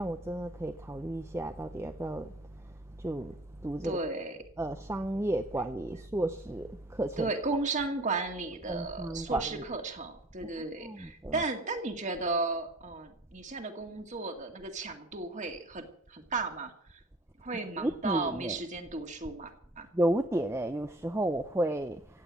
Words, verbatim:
那我真的可以考虑一下，到底要不要就读这个呃商业管理硕士课程，对，工商管理的硕士课程，对对对。嗯、但但你觉得，呃，你现在的工作的那个强度会很很大吗？会忙到没时间读书吗？有点哎、欸，有时候我会